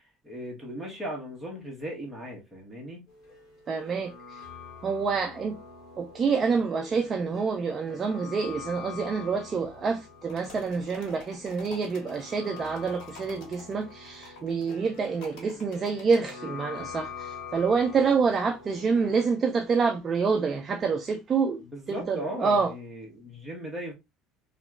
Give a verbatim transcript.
آه، تبقي ماشية على نظام غذائي معاه، فاهماني؟ فاهماك. هو انت اوكي، انا ببقى شايفه ان هو بيبقى نظام غذائي، بس انا قصدي انا دلوقتي وقفت مثلا جيم، بحس ان هي بيبقى شادد عضلك وشادد جسمك، بي- بيبدا ان الجسم زي يرخي بمعنى اصح. فلو انت لو لعبت جيم لازم تفضل تلعب رياضه، يعني حتى لو سبته بالظبط. تفضل اه اه. يعني الجيم ده